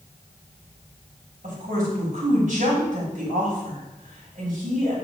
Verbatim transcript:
Of course, Buku jumped at the offer, and he